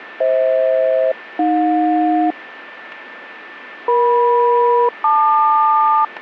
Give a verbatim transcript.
(no speech)